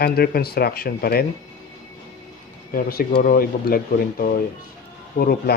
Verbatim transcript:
under construction pa rin. Pero siguro ibablog ko rin to puro plastic.